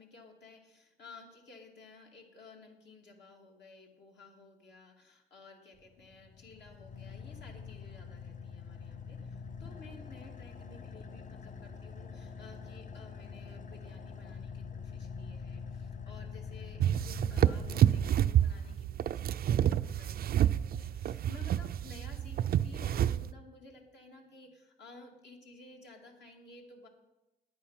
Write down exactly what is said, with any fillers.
में क्या होता है अ, कि क्या कहते हैं एक अ, नमकीन जवा हो गए, पोहा हो गया और क्या कहते हैं चीला हो गया, ये सारी चीज़ें ज़्यादा रहती हैं हमारे यहाँ पे। तो मैं नया ट्राई करने के लिए भी मतलब करती हूँ अ, कि अ, मैंने बिरयानी बनाने की कोशिश की है और जैसे एक दिन कबाब जैसे कि वो बनाने की भी कोशिश की है, वो करने की कोशिश की है। मैं मतलब नया सीख चुकी हूँ तो मतलब मुझे लगता है ना कि अ, ये चीज़ें ज़्यादा खाएँगे तो